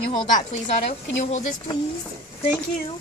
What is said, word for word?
Can you hold that, please, Otto? Can you hold this, please? Thank you.